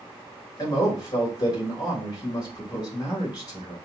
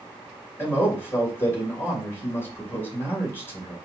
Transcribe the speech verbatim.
M O felt that in honor he must propose marriage to her.